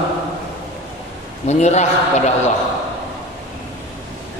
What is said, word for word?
menyerah pada Allah.